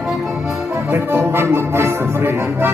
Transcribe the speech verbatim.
de todo lo que sufrí.